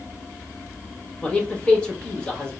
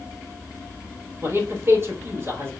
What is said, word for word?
Well, if the fates are P's, I'll have